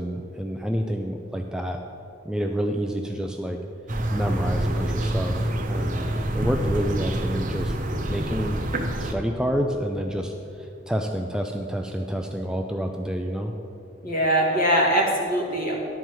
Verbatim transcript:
and anything like that made it really easy to just like memorize a bunch of stuff. And it worked really well for me, just making study cards and then just testing, testing, testing, testing all throughout the day, you know? Yeah, yeah, absolutely.